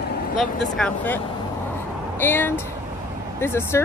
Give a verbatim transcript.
Love this outfit. And there's a surf